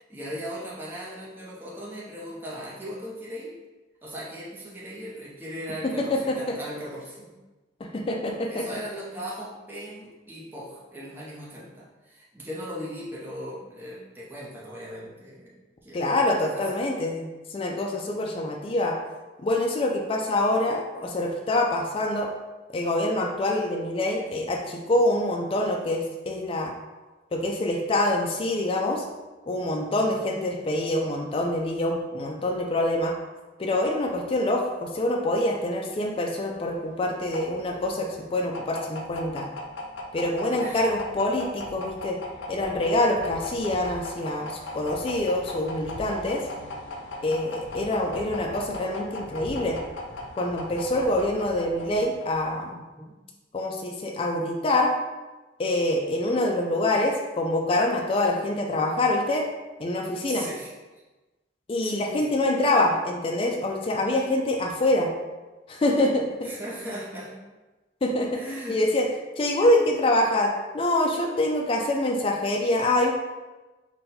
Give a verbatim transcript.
Y había otra parada en los botones y preguntaba, ¿a qué botón quiere ir? O sea, ¿a qué piso quiere ir? Quiere ir al catorce, ya está al catorce. Esos eran los trabajos P y P O G en los años ochenta. Yo no lo viví, pero eh, te cuentan, obviamente, que, Claro, que pasó. totalmente. Es una cosa súper llamativa. Bueno, eso es lo que pasa ahora, o sea, lo que estaba pasando, el gobierno actual de Milei eh, achicó un montón lo que es, es la, lo que es el Estado en sí, digamos. Hubo un montón de gente despedida, un montón de líos, un montón de problemas. Pero era una cuestión lógica, o sea, uno podía tener cien personas para ocuparte de una cosa que se pueden ocupar cincuenta. Pero como eran cargos políticos, ¿viste? Eran regalos que hacían hacia sus conocidos, sus militantes, eh, era, era una cosa realmente increíble. Cuando empezó el gobierno de Milei a, ¿cómo se dice?, a gritar, eh, en uno de los lugares convocaron a toda la gente a trabajar, ¿viste?, en una oficina. Sí, Y la gente no entraba, ¿entendés? O sea, había gente afuera. Y decían, che, ¿y vos de qué trabajas? No, yo tengo que hacer mensajería. Ay,